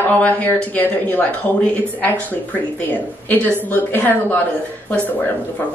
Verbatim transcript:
all my hair together and you like hold it, it's actually pretty thin. It just look, it has a lot of, what's the word I'm looking for?